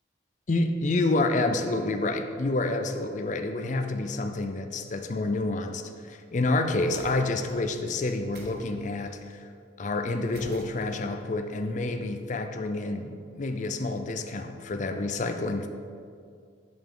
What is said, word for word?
You you are absolutely right. You are absolutely right. It would have to be something that's that's more nuanced. In our case, I just wish the city were looking at our individual trash output and maybe factoring in maybe a small discount for that recycling